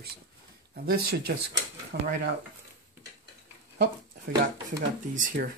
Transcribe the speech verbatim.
Now this should just come right out. Oh, I forgot, forgot these here.